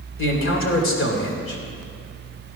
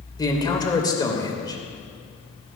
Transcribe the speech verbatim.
The encounter at Stonehenge.